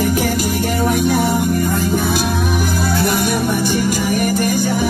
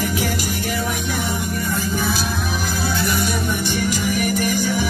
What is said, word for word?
Get me there right now, right now. 너는 마치 나의 대사.